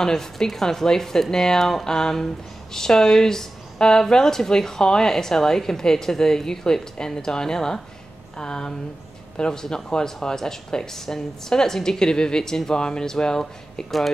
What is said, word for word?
Kind of big kind of leaf that now um, shows a relatively higher S L A compared to the eucalypt and the Dianella, um, but obviously not quite as high as Astroplex, and so that's indicative of its environment as well. It grows